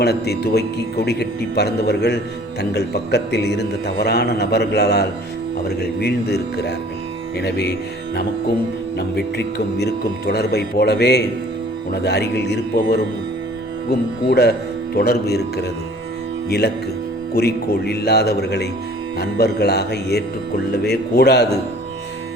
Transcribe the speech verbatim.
நிறுவனத்தை துவக்கி கொடிகட்டி பறந்தவர்கள் தங்கள் பக்கத்தில் இருந்த தவறான நபர்களால் அவர்கள் வீழ்ந்து இருக்கிறார்கள். எனவே நமக்கும் நம் வெற்றிக்கும் இருக்கும் தொடர்பை போலவே உனது அருகில் இருப்பவரும் கூட தொடர்பு இருக்கிறது. இலக்கு குறிக்கோள் இல்லாதவர்களை நண்பர்களாக ஏற்றுக்கொள்ளவே கூடாது.